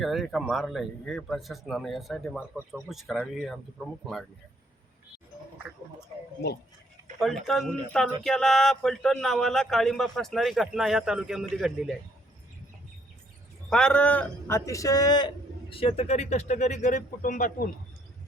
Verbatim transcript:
आहे का मारलंय हे प्रशासनानं यासाठी मार्फत चौकशी करावी ही आमची प्रमुख मागणी आहे. फलटण तालुक्याला फलटण नावाला काळिंबा फसणारी घटना ह्या तालुक्यामध्ये घडलेली आहे. फार अतिशय शेतकरी कष्टकरी गरीब कुटुंबातून